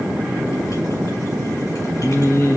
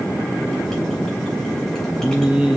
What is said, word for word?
Hmm.